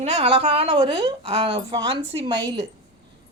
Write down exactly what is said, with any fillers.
அழகான ஒரு ஃபேன்சி மயில்